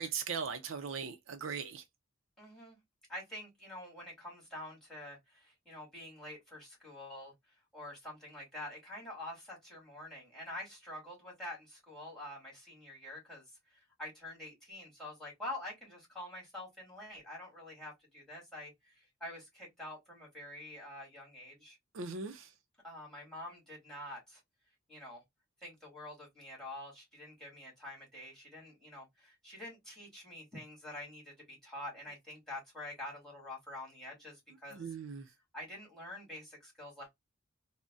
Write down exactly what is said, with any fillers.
Great skill, I totally agree. hmm I think, you know, when it comes down to, you know, being late for school or something like that, it kind of offsets your morning. And I struggled with that in school uh, my senior year because I turned eighteen. So I was like, well, I can just call myself in late. I don't really have to do this. I I was kicked out from a very uh, young age. Mhm. Uh, my mom did not, you know, think the world of me at all. She didn't give me a time of day. She didn't, you know, she didn't teach me things that I needed to be taught. And I think that's where I got a little rough around the edges because Mm. I didn't learn basic skills like